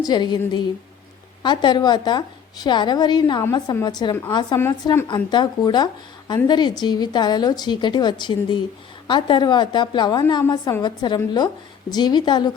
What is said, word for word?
జరిగింది. ఆ తర్వాత శార్వరి నామ సంవత్సరం. ఆ సంవత్సరం అంతా కూడా అందరి జీవితాలలో చీకటి వచ్చింది. ఆ తర్వాత ప్లవనామ సంవత్సరంలో జీవితాలు